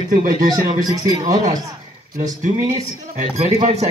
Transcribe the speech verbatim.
By jersey number sixteen, oras plus two minutes and twenty-five seconds.